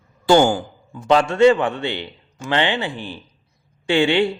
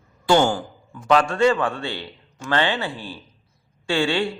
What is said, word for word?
ਤੋਂ ਵੱਧਦੇ ਵੱਧਦੇ ਮੈਂ ਨਹੀਂ ਤੇਰੇ